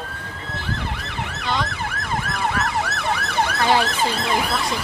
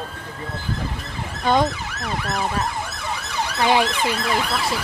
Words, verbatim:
Oh my god, that I hate seeing blue flashing.